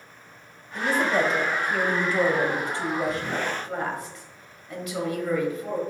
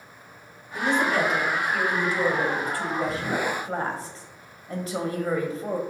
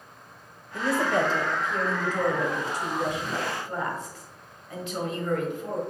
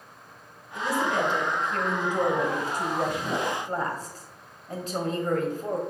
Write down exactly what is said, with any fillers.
Elizabeth appeared in the doorway with two Russian flasks, and Tony hurried forward.